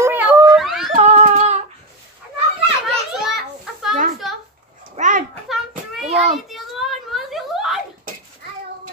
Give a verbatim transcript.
Brad. I found three. I need the other one. Where's the other one?